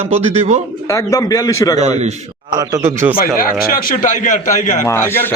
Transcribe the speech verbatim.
প্রতি দিব একদম বিয়াল্লিশশো টাকা। বিয়াল্লিশশো। কালারটা তো জোস কালার। একশো একশো টাইগার টাইগার টাইগার